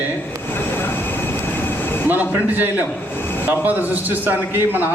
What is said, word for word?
మనం ప్రింట్ చేయలేం. సంపద సృష్టిస్తానికి మన